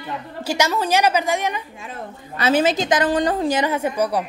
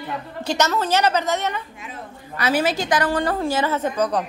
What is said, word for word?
Quitamos uñeros, ¿verdad, Diana? Claro. A mí me quitaron unos uñeros hace poco.